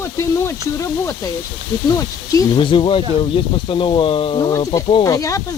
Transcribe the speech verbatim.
Ты ночью работаешь, ведь ночь тихо. Вызывайте, есть постанова ну, по поводу.